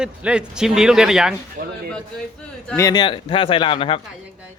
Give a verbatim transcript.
ได้ชิมดีลูกเรียนหรือยังเนี่ยเนี่ยถ้าใส่ลามนะครับ